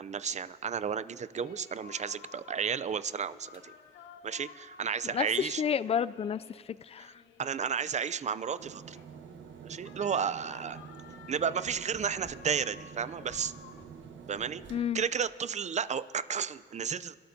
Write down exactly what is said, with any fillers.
عن نفسي انا انا لو انا جيت اتجوز انا مش عايز اجيب عيال اول سنه او سنتين. ماشي. انا عايز نفس اعيش. الشيء برضه، نفس الفكرة. انا انا عايز اعيش مع مراتي فتره. ماشي. اللي هو آه، نبقى ما فيش غيرنا احنا في الدايره دي، فاهمه؟ بس فاهماني؟ امم كده كده الطفل لا هو نزلت